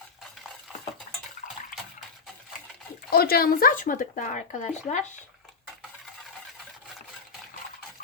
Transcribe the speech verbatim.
Ocağımızı açmadık daha arkadaşlar.